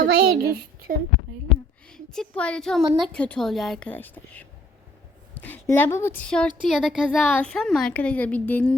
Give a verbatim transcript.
Havaya düştüm. Öyle mi? Çık palyaço olmadığında kötü oluyor arkadaşlar. Lavabo tişörtü ya da kaza alsam mı arkadaşlar, bir deneyim.